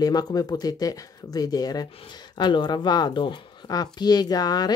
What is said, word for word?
come potete vedere. Allora vado a piegare